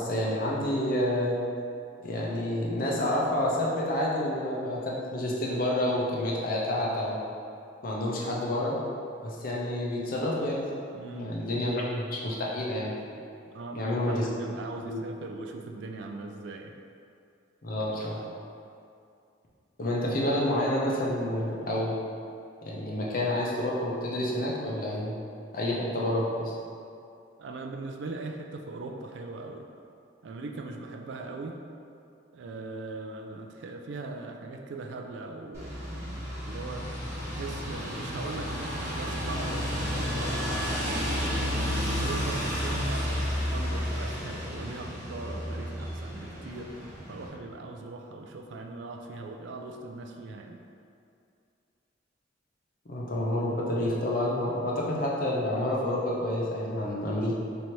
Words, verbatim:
بس يعني عندي آه، يعني ناس أعرفها سافرت عادي وأخدت ماجستير بره وكملت حياتها حتى لو ما عندهمش حد بره. بس يعني بيتصرفوا يعني. يعني امم الدنيا برضه مش مستحيلة يعني. اه ما يعملوا الواحد ماجستير بيبقى عاوز ويعملوا- يسافر ويشوف الدنيا عاملة ازاي. اه بصراحة. طب أنت في بلد معينة مثلا أو يعني مكان عايز تروح وتدرس هناك ولا يعني أي حتة بره كويس؟ انا بالنسبة لي اي حتة في اوروبا حلوة قوي. امريكا مش بحبها قوي. آه تح- فيها حاجات كده هبلة او اللي هو تحس، مش هقول لك ان احنا بنسمع اوروبا تحسها انظف واسهل وليها حضارة وتاريخ احسن بكتير. فالواحد بيبقى عاوز يروحها ويشوفها يعني ويقعد فيها ويقعد وسط الناس فيها يعني. آه طبعا أوروبا تاريخ طبعا، وأعتقد حتى العمارة في أوروبا كويسة يعني عن أمريكا.